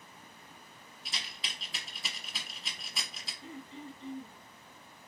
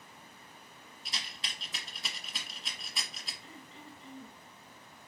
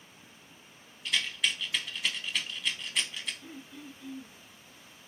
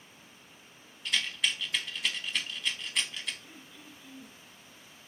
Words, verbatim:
(no speech)